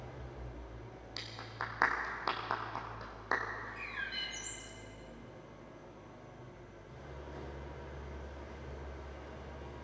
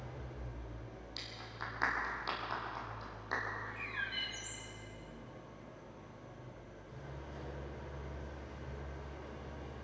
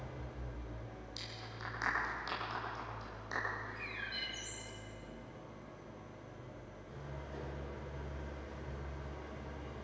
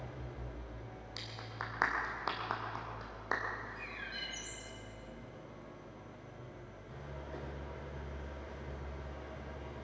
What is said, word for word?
(no speech)